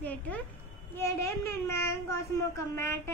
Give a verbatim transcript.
ఏడేం నేను మ్యామ్ కోసం ఒక మ్యాట్